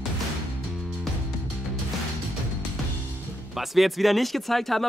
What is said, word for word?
Was wir jetzt wieder nicht gezeigt haben,